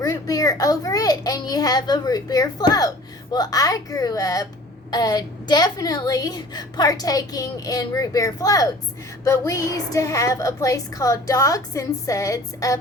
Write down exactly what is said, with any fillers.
root beer over it and you have a root beer float. Well, I grew up uh, definitely partaking in root beer floats, but we used to have a place called Dogs and Suds up